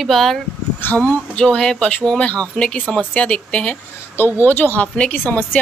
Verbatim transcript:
कई बार हम जो है पशुओं में हाँफने की समस्या देखते हैं, तो वो जो हाँफने की समस्या